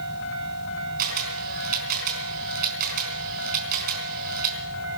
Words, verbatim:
(no speech)